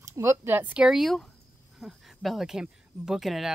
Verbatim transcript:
Whoop, did that scare you? Bella came booking it out.